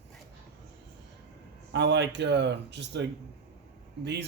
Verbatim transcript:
I like uh, just the these